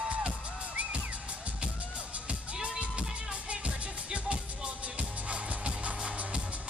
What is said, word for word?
(no speech)